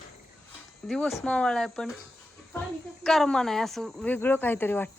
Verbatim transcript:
दिवस मावळाय पण कर्मा नाही, असं वेगळं काहीतरी वाटतं.